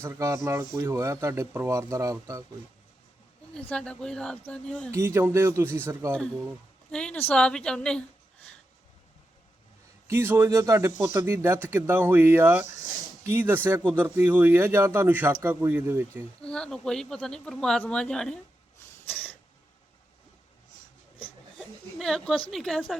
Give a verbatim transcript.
ਸਰਕਾਰ ਨਾਲ ਕੋਈ ਹੋਇਆ ਤੁਹਾਡੇ ਪਰਿਵਾਰ ਦਾ ਰਾਬਤਾ? ਕੋਈ ਨਹੀਂ, ਸਾਡਾ ਕੋਈ ਰਾਬਤਾ ਨਹੀਂ ਹੋਇਆ। ਕੀ ਚਾਹੁੰਦੇ ਹੋ ਤੁਸੀਂ ਸਰਕਾਰ ਕੋਲੋਂ? ਨਹੀਂ, ਇਨਸਾਫ ਹੀ ਚਾਹੁੰਦੇ ਹਾਂ। ਕੀ ਸੋਚਦੇ ਹੋ ਤੁਹਾਡੇ ਪੁੱਤ ਦੀ ਡੈਥ ਕਿੱਦਾਂ ਹੋਈ ਆ? ਕੀ ਦੱਸਿਆ ਕੁਦਰਤੀ ਹੋਈ ਆ ਜਾਂ ਤੁਹਾਨੂੰ ਸ਼ੱਕ ਆ ਕੋਈ ਇਹਦੇ ਵਿੱਚ? ਸਾਨੂੰ ਕੋਈ ਪਤਾ ਨਹੀਂ, ਪਰਮਾਤਮਾ ਜਾਣੇ। ਮੈਂ ਕੁਛ ਨਹੀਂ ਕਹਿ ਸਕਦੀ।